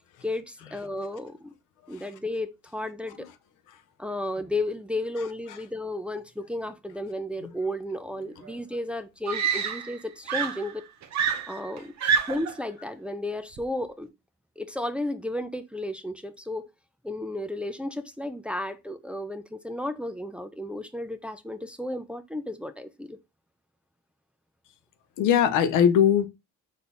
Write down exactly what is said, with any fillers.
kids, uh, that they thought that uh, they will they will only be the ones looking after them when they're old and all. These days are change. These days it's changing, but um, things like that, when they are so, it's always a give and take relationship. So in relationships like that, uh, when things are not working out, emotional detachment is so important, is what I feel. Yeah, I, I do